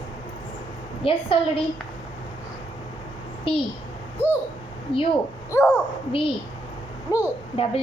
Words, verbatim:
S சொல்லுடி. T U V W